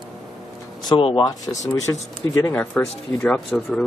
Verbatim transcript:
So we'll watch this, and we should be getting our first few drops over